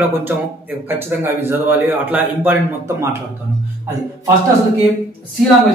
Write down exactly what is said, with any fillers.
కొంచెం ఖచ్చితంగా అవి చదవాలి, అట్లా ఇంపార్టెంట్ మొత్తం మాట్లాడతాను. అది ఫస్ట్ అసలుకి శ్రీరామ్